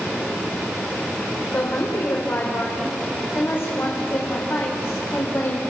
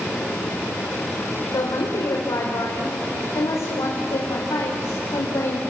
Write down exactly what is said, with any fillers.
The monthly required market, unless one to take my hikes, when playing